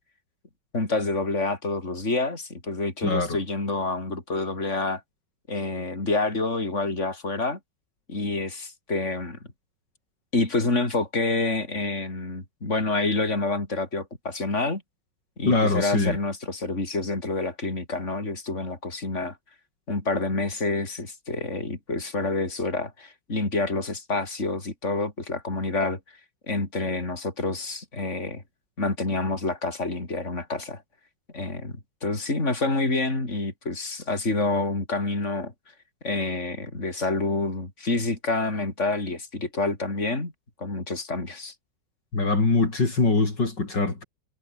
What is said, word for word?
juntas de doble A todos los días y pues de hecho yo estoy Claro. yendo a un grupo de doble A eh, diario, igual ya afuera, y este, y pues un enfoque en, bueno, ahí lo llamaban terapia ocupacional y pues Claro, era hacer sí. nuestros servicios dentro de la clínica, ¿no? Yo estuve en la cocina un par de meses, este, y pues fuera de eso era limpiar los espacios y todo, pues la comunidad entre nosotros eh, manteníamos la casa limpia, era una casa. Eh, entonces sí, me fue muy bien y pues ha sido un camino eh, de salud física, mental y espiritual también, con muchos cambios. Me da muchísimo gusto escucharte.